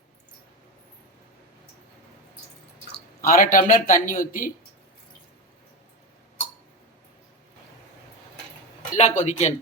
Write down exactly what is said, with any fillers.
அரை டம்ளர் தண்ணி ஊற்றி எல்லாம் கொதிக்கணும்.